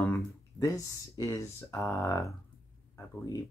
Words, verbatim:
Um, this is, uh, I believe,